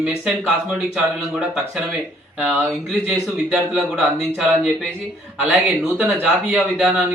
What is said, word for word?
mess and cosmetic ఛార్జీలను కూడా తక్షణమే ఇంక్రీజ్ చేస్తూ విద్యార్థులకు కూడా అందించాలని చెప్పేసి, అలాగే నూతన జాతీయ విధానాన్ని